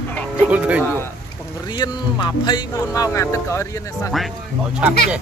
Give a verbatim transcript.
Pengerian mapai pun mau ngantet ke orian yang sakit.